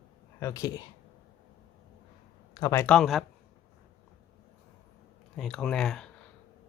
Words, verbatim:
โอเคต่อไปกล้องครับในกล้องหน้า